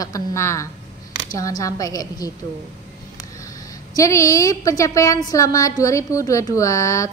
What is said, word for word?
kena. Jangan sampai kayak begitu. Jadi pencapaian selama dua ribu dua puluh dua